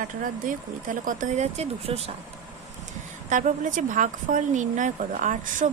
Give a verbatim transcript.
আঠারো আর দুই কুড়ি, তাহলে কত হয়ে যাচ্ছে দুশো সাত। তারপর বলেছে ভাগফল নির্ণয় করো। আটশো